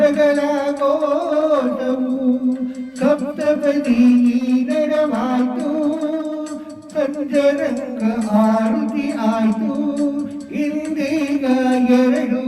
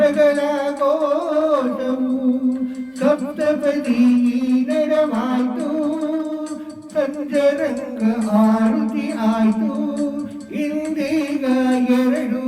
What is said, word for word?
കോശമു സപ്തപതി നടമായ്തു ಪಂಚರಂಗ ಆರುತಿ ಆಯ್ತು ಇಂದೀಗ ಎರಡು